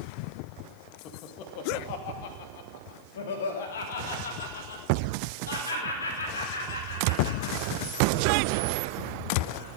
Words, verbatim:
(no speech)